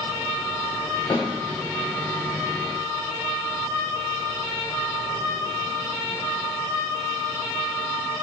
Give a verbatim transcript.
(no speech)